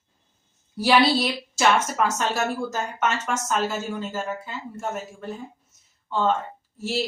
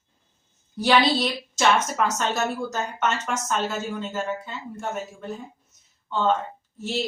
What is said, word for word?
यानी ये चार से पांच साल का भी होता है, पांच पांच साल का जिन्होंने घर रखा है उनका वैल्यूएबल है। और ये